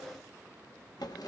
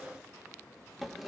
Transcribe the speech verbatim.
(no speech)